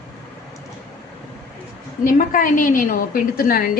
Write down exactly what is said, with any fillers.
నిమ్మకాయని నేను పిండుతున్నానండి.